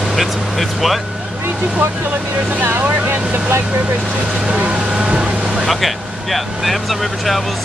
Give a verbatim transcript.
It's it's what? Three to four kilometers an hour, and the Black River is two to three. Okay, yeah, the Amazon River travels